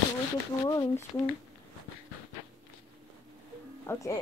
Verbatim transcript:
to look at the loading screen. Okay.